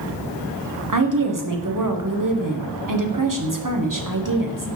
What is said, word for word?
Ideas make the world we live in, and impressions furnish ideas.